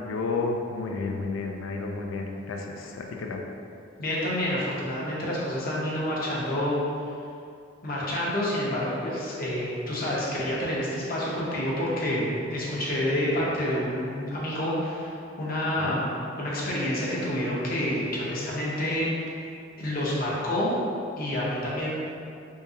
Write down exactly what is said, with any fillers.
Yo, muy bien, muy bien, me ha ido muy bien, gracias. ¿A ti qué tal? Bien, también, afortunadamente las cosas han ido marchando, marchando. Sin embargo, pues eh, tú sabes, quería tener este espacio contigo porque escuché de parte de un amigo una, una experiencia que tuvieron que, que honestamente los marcó y a mí también